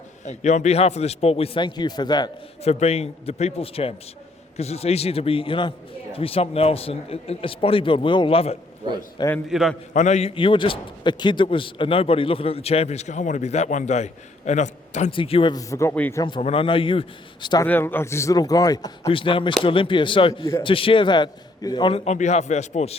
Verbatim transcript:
You know, on behalf of the sport, we thank you for that, for being the people's champs, because it's easy to be, you know, to be something else, and it, it's bodybuilding. We all love it. Right. And, you know, I know you, you were just a kid that was a nobody looking at the champions, go, I want to be that one day. And I don't think you ever forgot where you come from. And I know you started out like this little guy who's now Mister Olympia. So yeah. to share that yeah. on, on behalf of our sports,